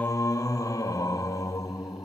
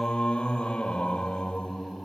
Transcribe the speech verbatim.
(no speech)